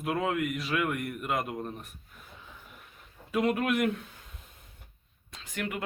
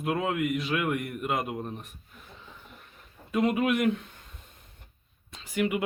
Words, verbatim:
здорові і жили, і радували нас. Тому, друзі, всім добра.